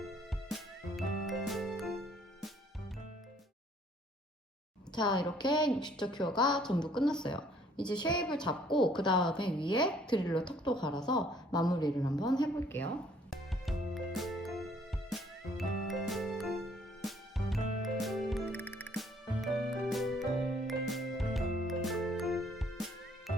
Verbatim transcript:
자, 이렇게 육십도 큐어가 전부 끝났어요. 이제 쉐입을 잡고 그 다음에 위에 드릴로 턱도 갈아서 마무리를 한번 해볼게요.